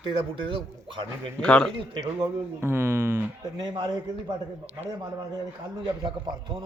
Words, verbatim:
ਤੇਰਾ ਬੂਟੇ ਦਾ ਖੜ ਨਹੀਂ ਦੇਣੀ ਇਹਦੀ ਉੱਤੇ ਖੜੂਗਾ ਹੂੰ ਤਿੰਨੇ ਮਾਰੇ ਕਿਹਦੀ ਪੱਟ ਕੇ ਮਾੜੇ ਮਾਲ ਬਣ ਕੇ ਕੱਲ ਨੂੰ ਜਾਂ ਪਛਾਕ ਪਰਸੋਂ